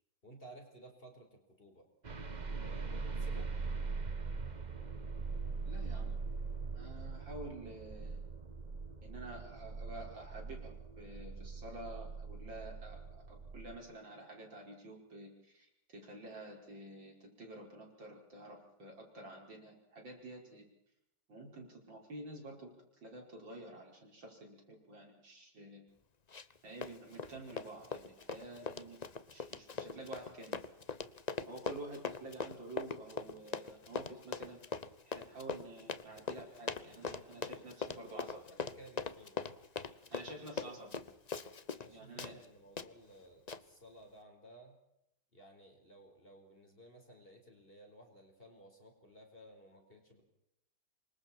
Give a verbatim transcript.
وانت عرفت ده في فترة الخطوبة، تسيبه؟ لا يا عم، احاول آه، ان انا أ- أ- احببها في في الصلاه، اقول لها أ- اقول لها مثلا على حاجات على اليوتيوب آه، تخليها ت- تتقي ربنا اكتر، تعرف اكتر عن دينها. الحاجات ديت ممكن تطمع في ناس برضو تلاقيها بتتغير علشان الشخص اللي بتحبه، يعني مش يعني بن- بنكمل بعض. يعني الحياه مش مش مش هتلاقي واحد كامل. هو كل واحد هتلاقي عنده عيوب او آه، مواقف مثلا احنا نحاول ن- نعدلها في حاجه. يعني انا انا شايف نفسي برضو عصبي. كده كده الاتنين. انا شايف نفسي عصبي. انا شايف يعني انا مثلا ان موضوع ال- الصلاة ده عندها، يعني لو لو بالنسبة لي مثلا لقيت اللي هي الواحدة اللي فيها المواصفات كلها فعلا وما كانتش